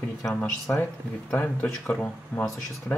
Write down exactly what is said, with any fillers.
Перейдите на наш сайт виптайм точка ру. Мы осуществляем